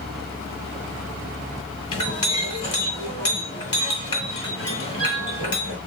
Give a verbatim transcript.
(no speech)